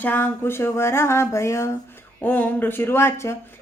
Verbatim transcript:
शांकुशवराभय. ओम ऋषिर्वाच